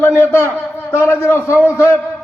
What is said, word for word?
नेता तानाजीराव सावंत साहेब